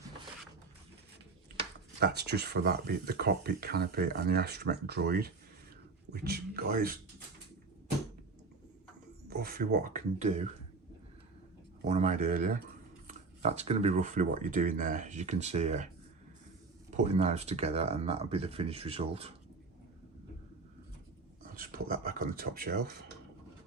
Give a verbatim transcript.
That's just for that bit, the cockpit canopy and the astromech droid, which, guys, roughly what I can do, one I made earlier, that's going to be roughly what you're doing there, as you can see here, putting those together, and that'll be the finished result. I'll just put that back on the top shelf.